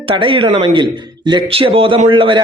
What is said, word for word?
തടയിടണമെങ്കിൽ ലക്ഷ്യബോധമുള്ളവരായി